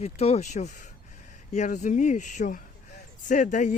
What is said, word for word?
від того, що я розумію, що це дає